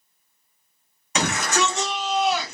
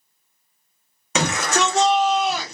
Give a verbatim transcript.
Come on!